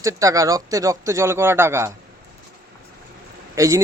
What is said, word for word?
রক্তের টাকা, রক্তে রক্তে জল করা টাকা। এই জিনিস